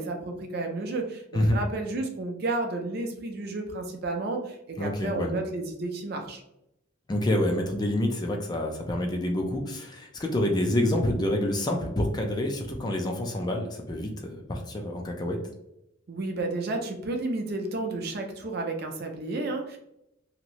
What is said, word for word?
s'approprie quand même le jeu. Donc je Mmh. rappelle juste qu'on garde l'esprit du jeu principalement et OK, qu'après on ouais. note les idées qui marchent. OK, ouais, mettre des limites, c'est vrai que ça ça permet d'aider beaucoup. Est-ce que tu aurais des exemples de règles simples pour cadrer, surtout quand les enfants s'emballent? Ça peut vite, heu, partir en cacahuète. Oui, bah déjà, tu peux limiter le temps de chaque tour avec un sablier, hein.